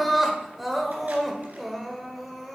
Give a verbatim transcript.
(no speech)